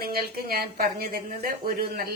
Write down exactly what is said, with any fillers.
നിങ്ങൾക്ക് ഞാൻ പറഞ്ഞു തരുന്നത് ഒരു നല്ല